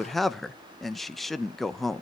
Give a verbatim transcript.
would have her, and she shouldn't go home.